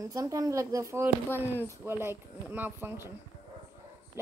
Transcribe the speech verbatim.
And sometimes like the forward buttons will like malfunction.